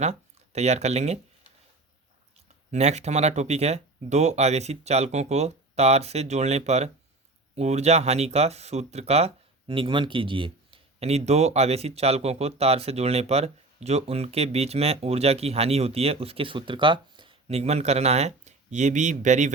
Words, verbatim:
ना तैयार कर लेंगे। नेक्स्ट हमारा टॉपिक है दो आवेशित चालकों को तार से जोड़ने पर ऊर्जा हानि का सूत्र का निगमन कीजिए। यानी दो आवेशित चालकों को तार से जोड़ने पर जो उनके बीच में ऊर्जा की हानि होती है उसके सूत्र का निगमन करना है। ये भी वेरी